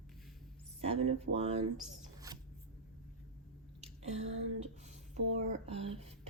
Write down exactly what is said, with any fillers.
Seven of Wands, and Four of